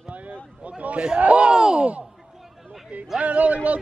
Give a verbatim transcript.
Okay. Oh! Ryan Ollie, well